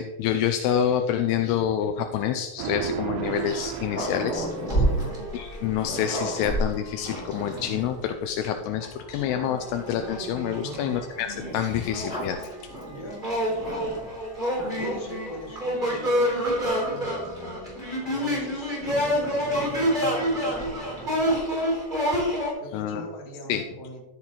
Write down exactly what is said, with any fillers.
Yo, yo he estado aprendiendo japonés, estoy así como en niveles iniciales. No sé si sea tan difícil como el chino, pero pues el japonés porque me llama bastante la atención, me gusta y no se me hace tan difícil, fíjate. Uh, sí.